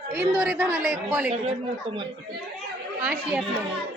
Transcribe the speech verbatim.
इंदोरी धानाला एक क्वालिटी अशी आपलं